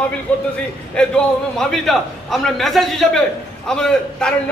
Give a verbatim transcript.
মাহফিল করতেছি, এই দোয়া মাহফিলটা আমরা মেসেজ হিসাবে আমাদের তার